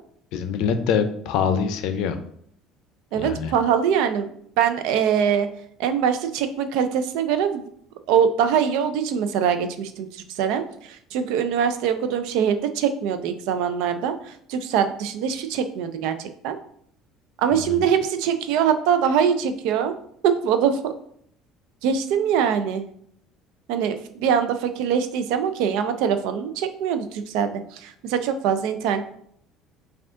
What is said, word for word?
Bizim millet de pahalıyı seviyor. Evet, Yani pahalı yani. Ben eee, en başta çekme kalitesine göre o daha iyi olduğu için mesela geçmiştim Turkcell'e. Çünkü üniversite okuduğum şehirde çekmiyordu ilk zamanlarda. Turkcell dışında hiçbir şey çekmiyordu gerçekten. Ama hı hı. şimdi hepsi çekiyor. Hatta daha iyi çekiyor. Vodafone. Geçtim yani. Hani bir anda fakirleştiysem okey ama telefonum çekmiyordu Turkcell'de. Mesela çok fazla internet